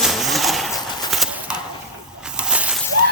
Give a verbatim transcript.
(no speech)